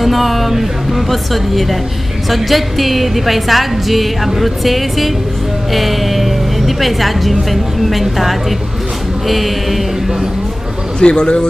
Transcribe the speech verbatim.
Sono, come posso dire, soggetti di paesaggi abruzzesi e di paesaggi inventati. E... Sì, volevo